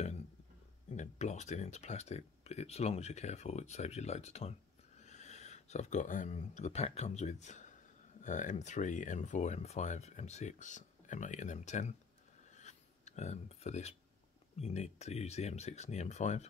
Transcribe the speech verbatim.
and you know, blasting into plastic. But it, so long as you're careful, it saves you loads of time. So I've got um, the pack comes with uh, M three, M four, M five, M six, M eight, and M ten. Um, for this, you need to use the M six and the M five.